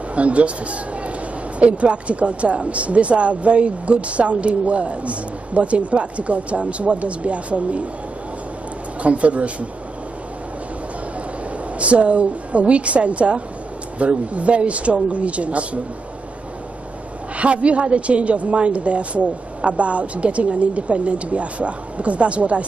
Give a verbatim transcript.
and justice. In practical terms, these are very good sounding words, mm-hmm. but in practical terms, what does Biafra mean? Confederation. So, a weak center, very weak, very strong regions. Absolutely. Have you had a change of mind, therefore, about getting an independent Biafra? Because that's what I